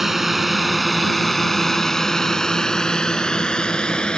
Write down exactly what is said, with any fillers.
(no speech)